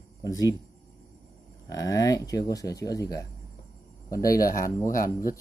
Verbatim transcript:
còn zin. Đấy, chưa có sửa chữa gì cả. Còn đây là hàn, mối hàn rất